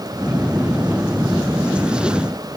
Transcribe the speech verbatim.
(no speech)